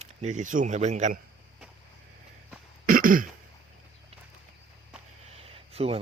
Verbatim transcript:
เดี๋ยวสิซูมให้เบิ่งกันซูม